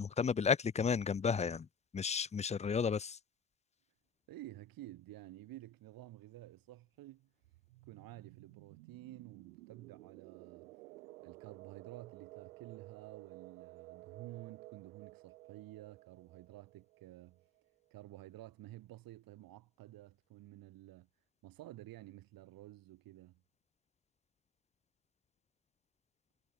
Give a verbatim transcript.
مهتمة بالأكل كمان جنبها يعني، مش مش الرياضة بس. ايه اكيد، يعني يبيلك نظام غذائي صحي يكون عالي في البروتين، وتبدأ على الكربوهيدرات اللي تاكلها، والدهون تكون دهونك صحية. كربوهيدراتك كربوهيدرات ما هي بسيطة، معقدة، تكون من المصادر يعني مثل الرز وكذا.